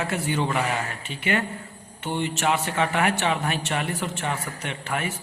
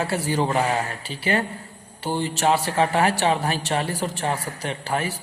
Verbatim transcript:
का जीरो बढ़ाया है, ठीक है। तो चार से काटा है, चार धाई चालीस और चार सत्ते अट्ठाईस।